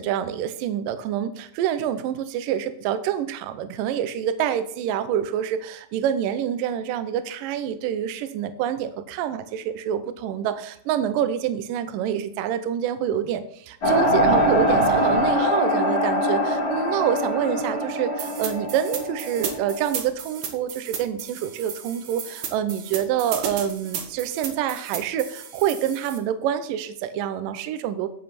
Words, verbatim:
这样的一个性的，可能出现这种冲突其实也是比较正常的，可能也是一个代际啊，或者说是一个年龄之间的这样的一个差异，对于事情的观点和看法其实也是有不同的。那能够理解你现在可能也是夹在中间，会有点纠结，然后会有点小小的内耗这样的感觉。嗯，那我想问一下，就是呃，你跟就是呃这样的一个冲突，就是跟你亲属这个冲突，呃，你觉得嗯、呃，就是现在还是会跟他们的关系是怎样的呢？是一种有